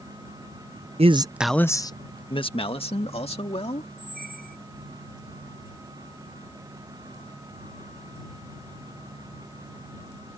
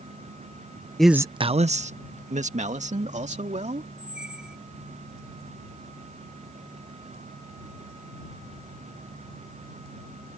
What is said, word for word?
Is Alice, Miss Malison, also well?